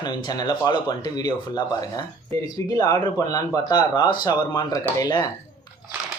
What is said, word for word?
நவீன் சேனலில் ஃபாலோ பண்ணிட்டு வீடியோ ஃபுல்லாக பாருங்கள். சரி, ஸ்விக்கியில் ஆர்டர் பண்ணலான்னு பார்த்தா ராஸ் ஷவர்மான்ற கடையில்